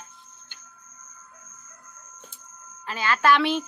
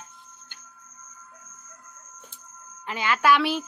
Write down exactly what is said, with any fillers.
आणि आता आम्ही